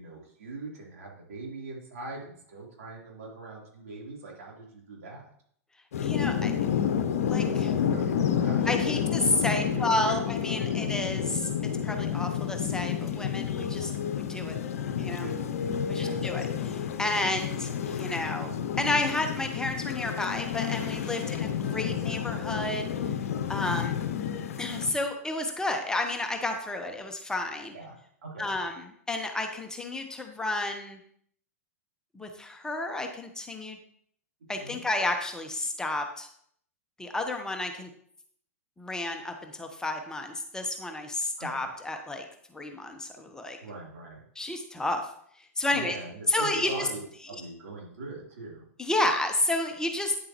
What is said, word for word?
you know, huge and have the baby inside and still trying to lug around two babies? Like, how did you do that? You know, I like, I hate to say well, I mean, it is it's probably awful to say, but women, we just we do it, you know? We just do it. And, you know and I had my parents were nearby, but and we lived in a great neighborhood, um, so it was good. I mean, I got through it, it was fine. Yeah. Okay. Um, and I continued to run with her, I continued I think I actually stopped. The other one I can ran up until five months. This one I Okay. stopped at, like, three months. I was like, Right, right. "She's tough." So, anyways, Yeah, and so and you you just probably y probably going through it too. Yeah, so you just